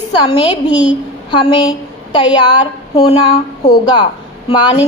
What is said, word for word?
समय भी हमें तैयार होना होगा। माननीय